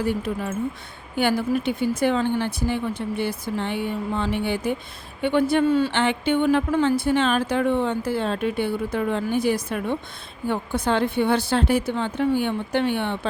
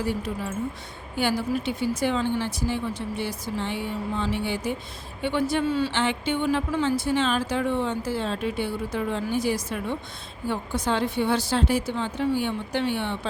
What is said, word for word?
తింటున్నాడు. ఇక అందుకని టిఫిన్సే వానికి నచ్చినాయి కొంచెం చేస్తున్నాయి. మార్నింగ్ అయితే ఇక కొంచెం యాక్టివ్గా ఉన్నప్పుడు మంచిగానే ఆడతాడు, అంతే అటు ఇటు ఎగురుతాడు, అన్నీ చేస్తాడు. ఇక ఒక్కసారి ఫీవర్ స్టార్ట్ అయితే మాత్రం ఇక మొత్తం ఇక